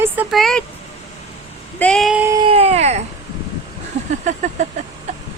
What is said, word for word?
Where's the bird? There!